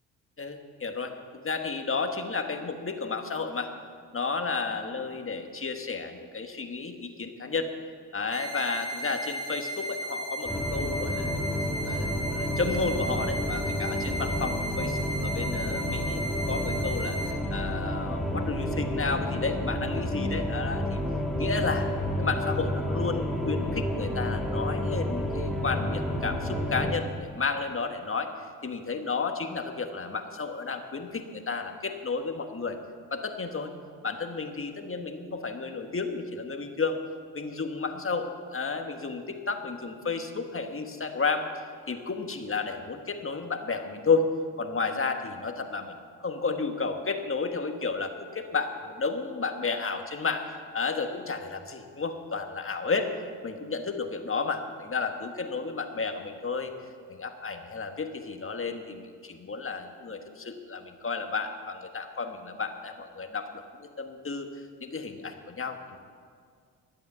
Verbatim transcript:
Ê, hiểu rồi. Thực ra thì đó chính là cái mục đích của mạng xã hội mà. Nó là nơi để chia sẻ những cái suy nghĩ, ý kiến cá nhân. Đấy, và thực ra ở trên Facebook ấy, họ có một cái câu, gọi là, ờ, ờ, châm ngôn của họ đấy, và kể cả ở trên văn phòng của Facebook ở bên, ơ, Mỹ ấy, có cái câu là, à, "What do you think now?" cái gì đấy, "Bạn đang nghĩ gì đấy?" Đó, thì nghĩa là cái mạng xã hội nó luôn khuyến khích người ta nói lên cái quan điểm, cảm xúc cá nhân để mang lên đó để nói. Thì mình thấy đó chính là cái việc là mạng xã hội nó đang khuyến khích người ta là kết nối với mọi người. Và tất nhiên rồi, bản thân mình thì tất nhiên mình cũng không phải người nổi tiếng, mình chỉ là người bình thường. Mình dùng mạng xã hội, đấy, mình dùng TikTok, mình dùng Facebook hay Instagram thì cũng chỉ là để muốn kết nối với bạn bè của mình thôi. Còn ngoài ra thì nói thật là mình không có nhu cầu kết nối theo cái kiểu là cứ kết bạn một đống bạn bè ảo trên mạng, ấy, rồi cũng chả để làm gì, đúng không? Toàn là ảo hết. Mình cũng nhận thức được việc đó mà, thành ra là cứ kết nối với bạn bè của mình thôi. Mình up ảnh hay là viết cái gì đó lên thì mình chỉ muốn là những người thực sự là mình coi là bạn và người ta coi mình là bạn để mọi người đọc được những cái tâm tư, những cái hình ảnh của nhau.